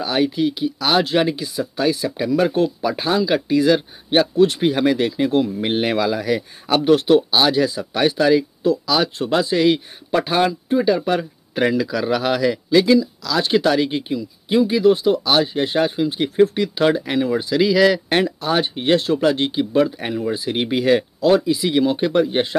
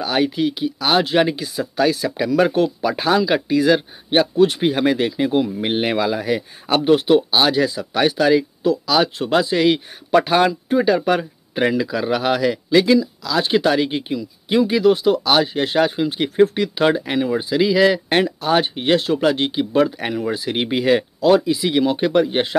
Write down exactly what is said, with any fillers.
आई थी कि आज यानी कि सत्ताईस सितंबर को पठान का टीजर या कुछ भी हमें देखने को मिलने वाला है। अब दोस्तों आज है सत्ताईस तारीख, तो आज सुबह से ही पठान ट्विटर पर ट्रेंड कर रहा है। लेकिन आज की तारीख ही क्यों? क्योंकि दोस्तों आज यशराज फिल्म्स की फिफ्टी थर्ड एनिवर्सरी है एंड आज यश चोपड़ा जी की बर्थ एनिवर्सरी भी है और इसी के मौके पर यश